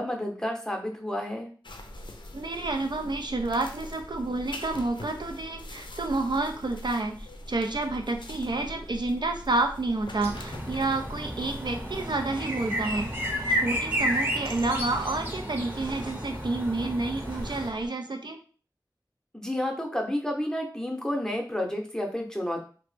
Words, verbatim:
मददगार साबित हुआ है? मेरे अनुभव में शुरुआत में सबको बोलने का मौका तो दे तो माहौल खुलता है। चर्चा भटकती है जब एजेंडा साफ नहीं होता या कोई एक व्यक्ति ज्यादा ही बोलता है। छोटे समूह के अलावा और क्या तरीके हैं जिनसे टीम में नई ऊर्जा लाई जा सके? जी हाँ, तो कभी-कभी ना टीम को नए प्रोजेक्ट्स या फिर चुनौती